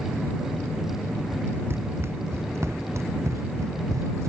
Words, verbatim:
(no speech)